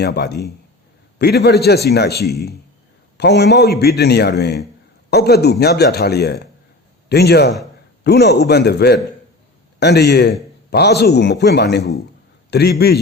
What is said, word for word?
Yabadi. Beta Parichasi Nashi. Pawimau beaten Yarwin. Opadu Nyabda Talia. Danger. Do not open the vet. And the year. Basu Mopimbanehu. Three